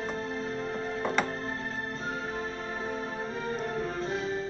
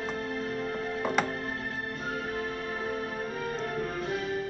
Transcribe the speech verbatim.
(no speech)